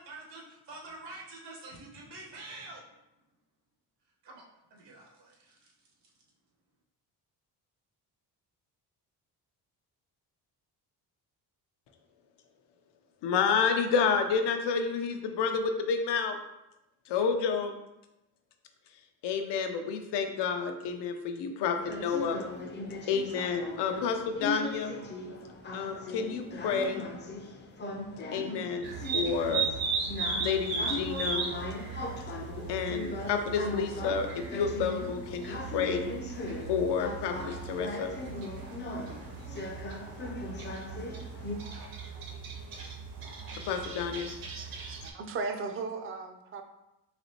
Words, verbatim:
Pastor, for the righteousness so you can be filled. Come on, let me get out of the way. Mighty God, didn't I tell you he's the brother with the big mouth? Told y'all. Amen. But we thank God, amen, for you, Prophet Noah. Amen. Uh, Apostle Danya, um, can you pray, amen, for Lady Regina and Prophetess Lisa? If you're available, can you pray for Prophetess Teresa? Apostle Danya. I'm praying for who? Um,